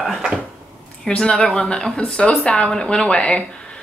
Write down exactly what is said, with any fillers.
Here's another one that I was so sad when it went away.